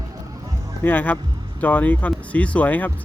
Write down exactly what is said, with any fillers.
เนี่ยครับจอนี้สีสวยครับ